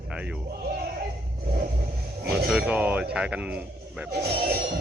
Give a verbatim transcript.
ใช้อยู่เมื่อคืนก็ใช้กันแบบ